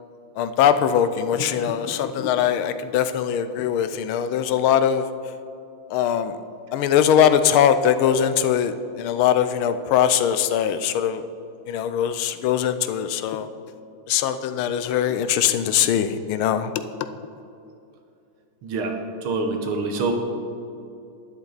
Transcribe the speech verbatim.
um, thought provoking, which you know is something that I, I can definitely agree with. You know, there's a lot of um, I mean, there's a lot of talk that goes into it, and a lot of you know process that sort of you know goes goes into it. So it's something that is very interesting to see. You know. Yeah, totally, totally. So